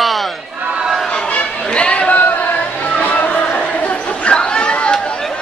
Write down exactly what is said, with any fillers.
Never